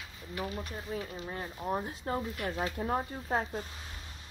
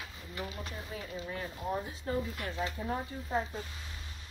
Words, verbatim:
and normal trampoline and land on the snow because I cannot do backflips